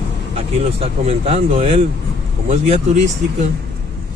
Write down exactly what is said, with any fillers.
aquí lo está comentando él, como es guía turística,